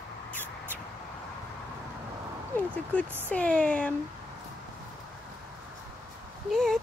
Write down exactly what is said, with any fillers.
He's a good Sam. Yeah.